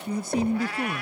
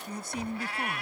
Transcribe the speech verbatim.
You have seen him before.